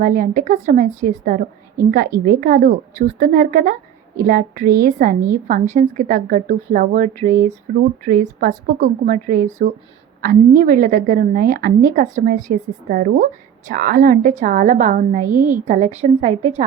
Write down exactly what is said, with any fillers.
కావాలి అంటే కస్టమైజ్ చేస్తారు. ఇంకా ఇవే కాదు, చూస్తున్నారు కదా ఇలా ట్రేస్ అని ఫంక్షన్స్కి తగ్గట్టు ఫ్లవర్ ట్రేస్, ఫ్రూట్ ట్రేస్, పసుపు కుంకుమ ట్రేస్ అన్నీ వీళ్ళ దగ్గర ఉన్నాయి. అన్నీ కస్టమైజ్ చేసి ఇస్తారు. చాలా అంటే చాలా బాగున్నాయి ఈ కలెక్షన్స్ అయితే.